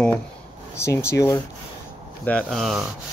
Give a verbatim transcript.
seam sealer that uh,